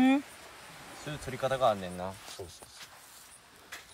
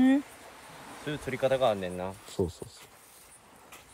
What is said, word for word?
そういう釣り方があんねんな。そうそうそう。